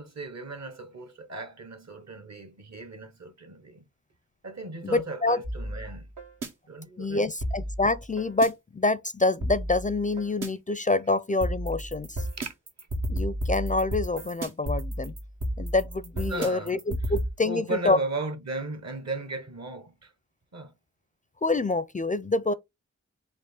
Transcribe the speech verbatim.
say women are supposed to act in a certain way, behave in a certain way. I think this But also that, applies to men. Don't you agree? yes, exactly. But that's does that doesn't mean you need to shut off your emotions. You can always open up about them, and that would be a Huh. really good thing if you Open up talk. about them and then get mocked. Huh. Who will mock you if the person?